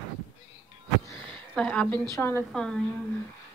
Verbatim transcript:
Like, I've been trying to find